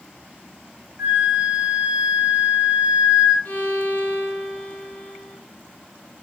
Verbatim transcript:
(no speech)